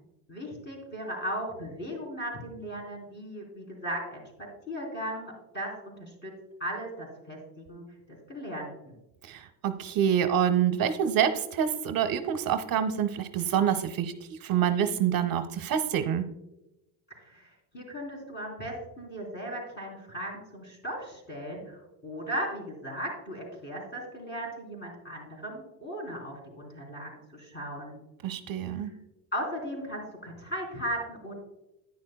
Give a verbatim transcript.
Wichtig wäre auch Bewegung nach dem Lernen, wie, wie gesagt, ein Spaziergang. Das unterstützt alles das Festigen des Gelernten. Okay, und welche Selbsttests oder Übungsaufgaben sind vielleicht besonders effektiv, um mein Wissen dann auch zu festigen? Hier könntest du am besten dir selber kleine Fragen zum Stoff stellen oder, wie gesagt, du erklärst das Gelernte jemand anderem, ohne auf die Unterlagen zu schauen. Verstehe. Außerdem kannst du Karteikarten